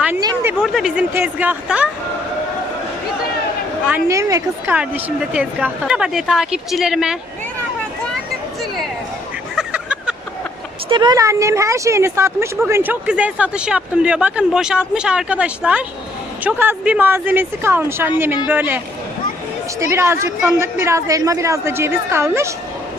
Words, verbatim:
Annem de burada bizim tezgahta. Annem ve kız kardeşim de tezgahta. Merhaba de takipçilerime. Merhaba takipçiler. İşte böyle annem her şeyini satmış. Bugün çok güzel satış yaptım diyor. Bakın boşaltmış arkadaşlar. Çok az bir malzemesi kalmış annemin böyle. İşte birazcık fındık, biraz elma, biraz da ceviz kalmış.